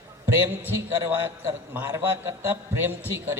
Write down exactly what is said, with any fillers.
પ્રેમથી કરવા મારવા કરતાં પ્રેમથી કરી